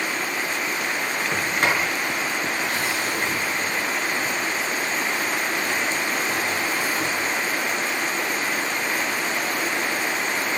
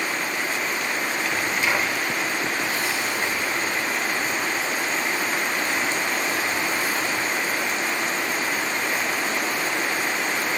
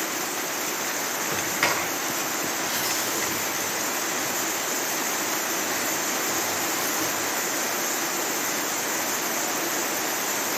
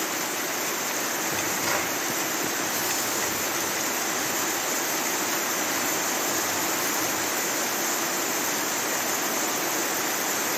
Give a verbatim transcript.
(no speech)